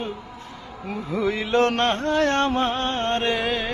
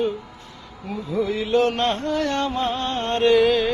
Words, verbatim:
হইল না আমারে।